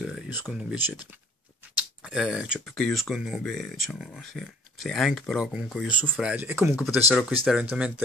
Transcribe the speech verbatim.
use con eccetera. Eh, cioè perché use con diciamo sì, sì, anche però comunque use suffragio, e comunque potessero acquistare eventualmente